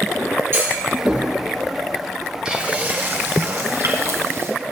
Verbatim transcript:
(no speech)